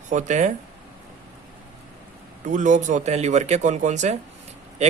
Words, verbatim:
होते हैं, two lobes होते हैं लीवर के, कौन कौन से?